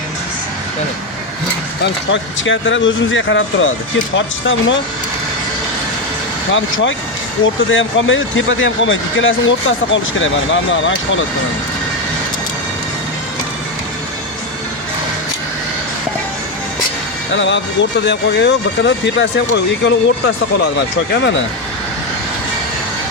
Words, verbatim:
Mana. Ham chok ichkari taraf o'zimizga qarab turadi. Keyin tortishda buni ham chok o'rtada ham qolmaydi, tepada ham qolmaydi. Ikkalasining o'rtasida qolish kerak mana. Mana mana shu holatda mana. Ana mana o'rtada ham qolgan yo'q, bir qanday tepasida ham qolgan. Ikkovining o'rtasida qoladi mana chok ham mana.